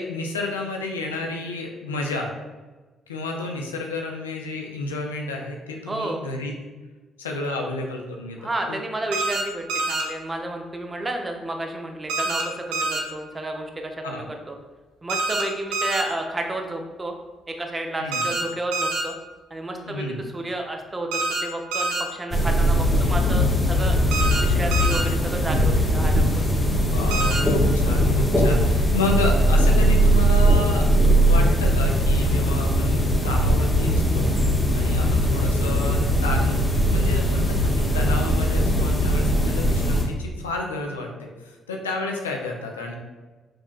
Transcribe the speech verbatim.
निसर्गामध्ये येणारी मजा किंवा तो निसर्गरम्य जे एन्जॉयमेंट आहे, ते हो. तुम्ही घरी सगळं अवेलेबल करून घेता. हां, त्यांनी मला विश्रांती भेटते चांगली आणि माझं म्हण तुम्ही म्हटला ना मगाशी म्हटले तणाव कसं कमी करतो, सगळ्या गोष्टी कशा कमी हां, करतो. मस्तपैकी मी त्या अ, खाटावर झोपतो. एका साईडला असं हं, किंवा झोक्यावर झोपतो आणि मस्तपैकी तो हं. सूर्य अस्त होत असतो ते बघतो आणि पक्ष्यांना खाताना बघतो. माझं सगळं विश्रांती वगैरे सगळं जागेवर राहायला बघतो. वॉव! खूप छान, खूप छान. मग असं कधी तुम्हाला वाटतं का, की जेव्हा आपण कामामध्ये असतो आणि आपण थोडंसं ताण म्हणजे आपण म्हणतो की तणावामध्ये असतो आणि त्यावेळेस आपल्याला विश्रांतीची फार गरज वाटते. तर त्यावेळेस काय करता? कारण